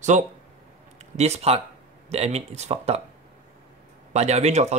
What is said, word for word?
So this part, the admin is fucked up. But there are a range of